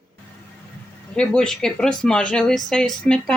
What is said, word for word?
Грибочки просмажилися із сметаною.